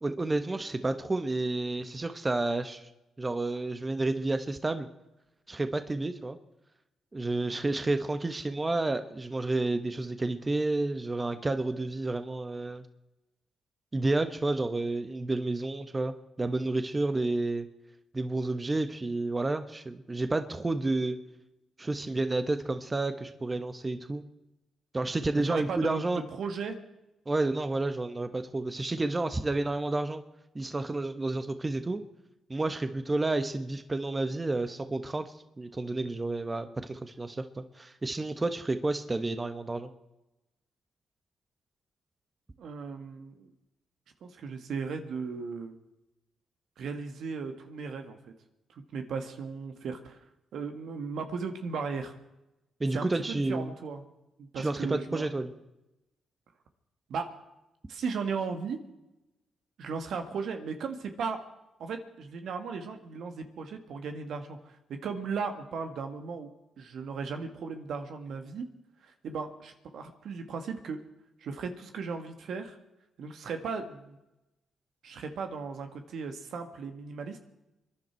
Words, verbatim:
Hon- Honnêtement, je sais pas trop, mais c'est sûr que ça, genre, euh, je mènerais une vie assez stable. Je serais pas T B, tu vois. Je, je serais, je serais tranquille chez moi, je mangerais des choses de qualité, j'aurais un cadre de vie vraiment euh, idéal, tu vois, genre euh, une belle maison, tu vois, de la bonne nourriture, des, des bons objets, et puis voilà. Je- J'ai pas trop de choses qui me viennent à la tête comme ça que je pourrais lancer et tout. Genre, je sais qu'il y a des Mais gens t'aurais avec pas beaucoup de, de d'argent. projet? Ouais, non, voilà, j'en aurais pas trop. Parce que je sais qu'il y a des gens, s'ils avaient énormément d'argent, ils se lanceraient dans, dans une entreprise et tout. Moi, je serais plutôt là à essayer de vivre pleinement ma vie, euh, sans contrainte, étant donné que j'aurais bah, pas de contrainte financière, quoi. Et sinon, toi, tu ferais quoi si t'avais énormément d'argent? Euh, je pense que j'essaierai de réaliser euh, tous mes rêves, en fait, toutes mes passions, faire, euh, m- m'imposer aucune barrière. Mais du C'est un coup, toi, petit peu différent tu, de toi, tu parce lancerais pas que de je me... projet, toi. Bah, si j'en ai envie, je lancerai un projet. Mais comme c'est pas... En fait, généralement, les gens, ils lancent des projets pour gagner de l'argent. Mais comme là, on parle d'un moment où je n'aurai jamais de problème d'argent de ma vie, eh ben, je pars plus du principe que je ferai tout ce que j'ai envie de faire. Donc, ce serait pas, je serais pas dans un côté euh, simple et minimaliste.